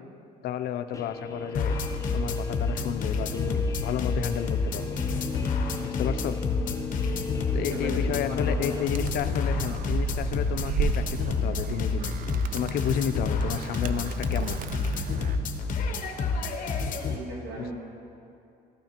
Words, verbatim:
তাহলে হয়তোবা আশা করা যায় তোমার কথা তারা শুনবে বা তুমি ভালো মতো হ্যান্ডেল করতে পারবে। বুঝতে পারছো? তো এই এই বিষয়ে আসলে এই এই জিনিসটা আসলে হ্যাঁ এই জিনিসটা আসলে তোমাকেই প্র্যাকটিস করতে হবে দিনে দিনে। তোমাকে বুঝে নিতে হবে তোমার সামনের মানুষটা কেমন।